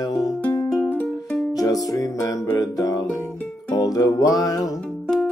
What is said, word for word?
Just remember, darling, all the while